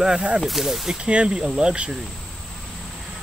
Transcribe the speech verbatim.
bad habit, but like it can be a luxury.